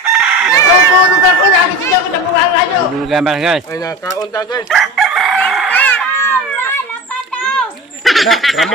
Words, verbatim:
Dulu gambar guys. Ay, nakaunta guys.